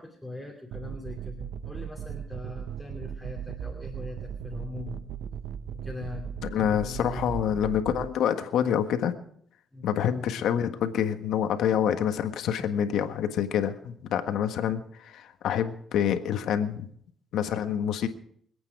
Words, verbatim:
هوايات وكلام زي كده. قول لي مثلا انت بتعمل ايه في حياتك او ايه هواياتك في العموم كده يعني. انا الصراحه لما يكون عندي وقت فاضي او كده ما بحبش قوي اتوجه ان هو اضيع وقتي مثلا في السوشيال ميديا او حاجات زي كده. لا انا مثلا احب الفن، مثلا موسيقى